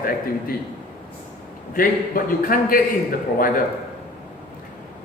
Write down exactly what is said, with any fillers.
activity. Okay, but you can't get in the provider.